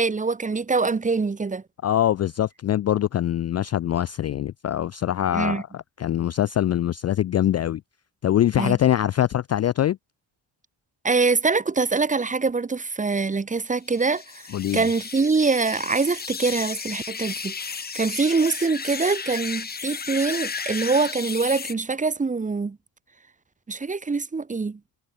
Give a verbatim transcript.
اللي هو كان ليه توأم تاني كده. اه بالظبط، مات برضو، كان مشهد مؤثر يعني، فبصراحة امم. كان مسلسل من المسلسلات الجامدة قوي. طب قولي لي، في حاجة تانية عارفاها اتفرجت عليها طيب؟ آه، استنى كنت هسألك على حاجة برضو في لاكاسا كده. قولي لي. كان في آه، عايزة افتكرها بس الحتة دي. كان في موسم كده كان في اتنين، اللي هو كان الولد مش فاكرة اسمه، مش فاكرة كان اسمه ايه.